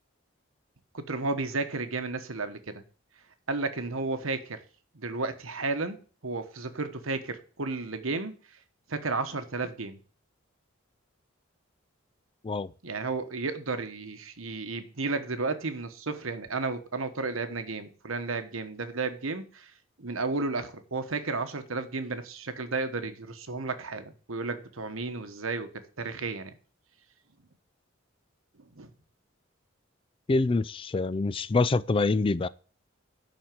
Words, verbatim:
كتر ما هو بيذاكر الجيم الناس اللي قبل كده، قال لك ان هو فاكر دلوقتي حالا، هو في ذاكرته فاكر كل جيم، فاكر عشرة آلاف جيم. واو. يعني هو يقدر يش- ي- يبني لك دلوقتي من الصفر. يعني انا و- انا وطارق لعبنا جيم، فلان لعب جيم، ده لعب جيم، من اوله لاخره هو فاكر عشرة آلاف جيم بنفس الشكل ده، يقدر يرصهم لك حالا ويقول لك بتوع مين وازاي وكده تاريخيا يعني. اكيد مش مش بشر طبيعيين بيبقى